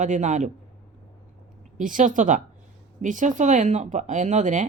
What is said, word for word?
പതിനാലും. വിശ്വസ്തത. വിശ്വസ്തത എന്ന എന്നതിനെ